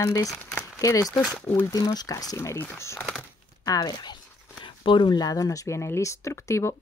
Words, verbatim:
grandes que de estos últimos casimeritos. A ver, a ver. Por un lado nos viene el instructivo